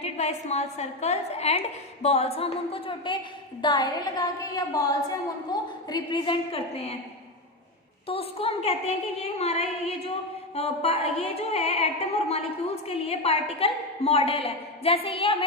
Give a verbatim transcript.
By small circles and balls, हम उनको छोटे दायरे लगा के या बॉल से हम उनको रिप्रेजेंट करते हैं, तो उसको हम कहते हैं कि ये हमारा ये जो ये जो है एटम और मॉलिक्यूल्स के लिए पार्टिकल मॉडल है। जैसे ये हमें